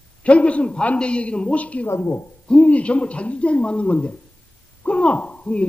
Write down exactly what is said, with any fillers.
결국은 반대 얘기는 못 시켜가지고 국민이 전부 잘 이전이 맞는 건데, 그러나 국민은